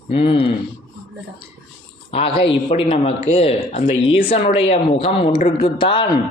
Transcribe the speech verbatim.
ஆக இப்படி நமக்கு அந்த ஈசனுடைய முகம் ஒன்றுக்குத்தான்